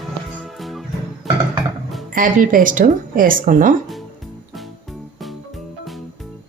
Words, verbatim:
Apple paste వేసుకుందాం.